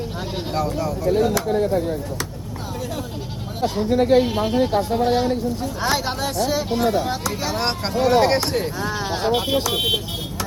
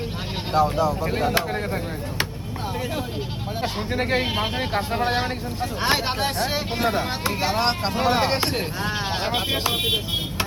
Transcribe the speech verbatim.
দাও দাও খেলে মুখে লেগে থাকবে একদম। শুনছি নাকি এই মাংস নিয়ে কাঁচা করা যাবে নাকি শুনছি? কোন দাদা?